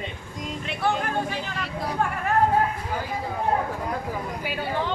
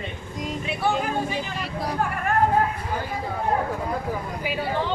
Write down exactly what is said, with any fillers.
Sí. Recójalo, señora. Pero no.